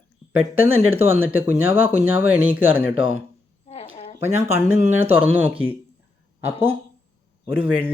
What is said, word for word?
പെട്ടെന്ന് എൻ്റെ അടുത്ത് വന്നിട്ട് കുഞ്ഞാവ കുഞ്ഞാവ എണീക്ക് അറിഞ്ഞിട്ടോ. അപ്പം ഞാൻ കണ്ണിങ്ങനെ തുറന്നു നോക്കി. അപ്പോൾ ഒരു വെള്ള